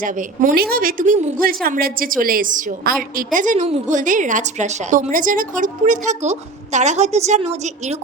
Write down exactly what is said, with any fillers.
যাবে, মনে হবে তুমি মুঘল সাম্রাজ্যে চলে এসছো। আর এটা যেন মুঘলদের রাজপ্রাসাদ। তোমরা যারা খড়গপুরে থাকো তারা হয়তো জানো যে এরকম